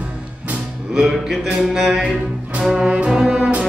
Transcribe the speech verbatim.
Look at the night.